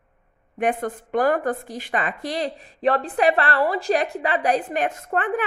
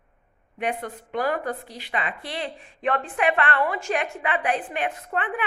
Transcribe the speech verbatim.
dessas plantas que está aqui e observar onde é que dá dez metros quadrados.